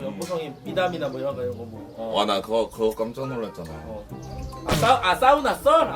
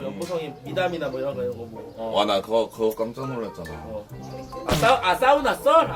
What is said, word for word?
연보성이 미담이나 뭐 이런 거 이런 거 뭐. 와 나 그거 그거 깜짝 놀랐잖아. 어. 아, 싸, 아 사우나 썰?